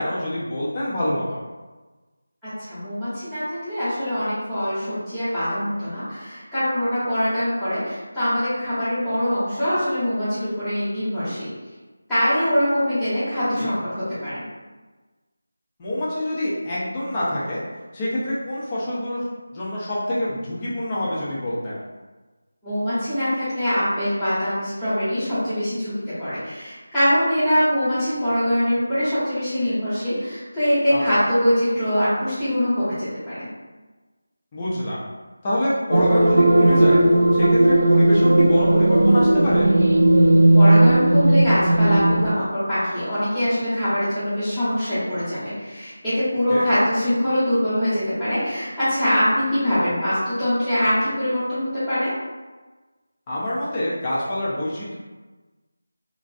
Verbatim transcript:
যদি বলতেন ভালো হতো। আচ্ছা, মৌমাছি না থাকলে আসলে অনেক ফল, সবজি আর বাদাম হতো না। কারণ ওরা পরাগায়ন করে। তো আমাদের খাবারের বড় অংশ আসলে মৌমাছির উপরে নির্ভরশীল। তাই ওরা কমে গেলে খাদ্য জি। সংকট হতে পারে। মৌমাছি যদি একদম না থাকে, সেক্ষেত্রে কোন ফসলগুলোর জন্য সবথেকে ঝুঁকিপূর্ণ হবে যদি বলতেন? মৌমাছি না থাকলে আপেল, বাদাম, স্ট্রবেরি সবচেয়ে বেশি ঝুঁকিতে পড়ে। কারণ এরা মৌমাছির পরাগায়নের উপরে সবচেয়ে বেশি নির্ভরশীল। তো এতে আচ্ছা, খাদ্য বৈচিত্র্য আর পুষ্টিগুণও কমে যেতে পারে। বুঝলাম। তাহলে পরাগায়ন যদি কমে যায়, সেক্ষেত্রে পরিবেশেও কি বড় পরিবর্তন আসতে পারে? পরাগায়ন কমলে গাছপালা, পোকামাকড়, পাখি অনেকেই আসলে খাবারের জন্য বেশ সমস্যায় পড়ে যাবে। এতে পুরো ওকে। খাদ্য শৃঙ্খলও দুর্বল হয়ে যেতে পারে। আচ্ছা, আপনি কি ভাবেন বাস্তুতন্ত্রে আর কি পরিবর্তন হতে পারে? আমার মতে গাছপালার বৈচিত্র্য